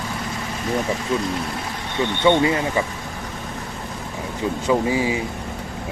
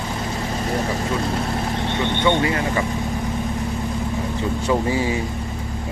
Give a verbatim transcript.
นี่นะครับส่วนส่วนโซ่นี้นะครับส่วนโซ่นี้